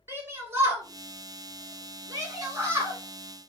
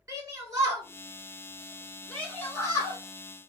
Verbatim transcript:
Leave me alone! Leave me alone!